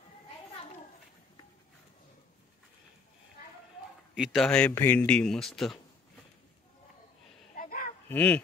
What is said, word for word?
इथं आहे भेंडी मस्त. हम्म